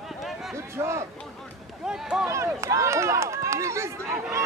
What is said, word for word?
Good job. Good call. Good job.